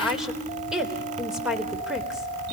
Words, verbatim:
I should, if, in spite of the pricks,